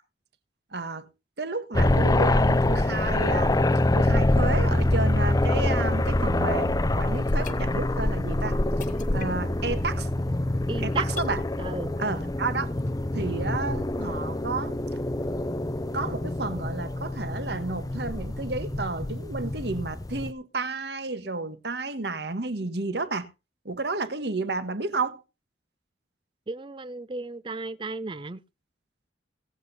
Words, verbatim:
Ờ, cái lúc mà khai, a, khai thuế ở trên, a, cái, a, cái phần mềm quản lý thuế của nhà nước tên là gì ta? Ờ, e-tax, e-tax á bạn. Ừ. Ờ, đó, đó, thì á họ có có một cái phần, gọi là, có thể là nộp thêm những cái giấy tờ chứng minh cái gì mà thiên tai, rồi tai nạn hay gì gì đó bạn. Ủa, cái đó là cái gì vậy bà, bà biết hông? Chứng minh thiên tai, tai nạn.